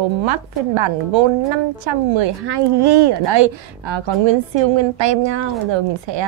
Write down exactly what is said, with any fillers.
Max phiên bản Gold năm trăm mười hai gi ga bai ở đây, à, còn nguyên siêu nguyên tem nhá. Bây giờ mình sẽ